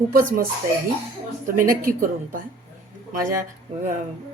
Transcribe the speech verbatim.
खूपच मस्त आहे ही, तुम्ही नक्की करून पहा. माझ्या